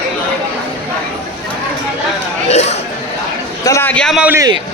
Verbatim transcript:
चला घ्या माऊली.